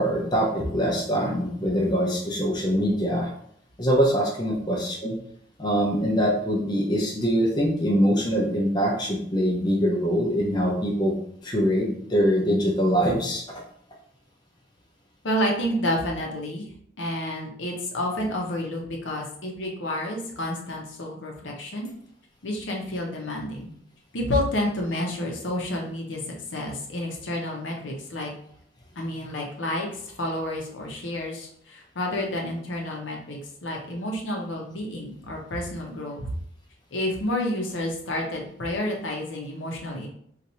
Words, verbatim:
our topic last time with regards to social media, as I was asking a question, um, and that would be is do you think emotional impact should play a bigger role in how people curate their digital lives? Well, I think definitely. And it's often overlooked because it requires constant self reflection, which can feel demanding. People tend to measure social media success in external metrics like, I mean, like likes, followers, or shares, rather than internal metrics like emotional well being or personal growth. If more users started prioritizing emotional